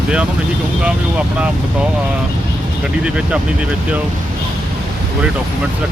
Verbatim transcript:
ਤੇ ਉਹਨਾਂ ਨੂੰ ਇਹੀ ਕਹੂੰਗਾ ਵੀ ਉਹ ਆਪਣਾ ਬਤੌਰ ਗੱਡੀ ਦੇ ਵਿੱਚ ਆਪਣੀ ਦੇ ਵਿੱਚ ਪੂਰੇ ਡਾਕੂਮੈਂਟਸ